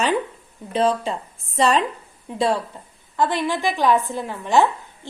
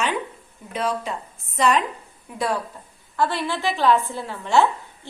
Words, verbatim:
Sun doctor sun doctor. അപ്പോൾ ഇന്നത്തെ ക്ലാസ്സിൽ നമ്മൾ